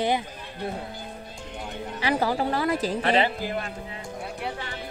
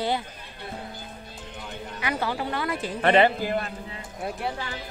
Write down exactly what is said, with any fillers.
Anh còn trong đó nói chuyện kìa. Để em kêu anh.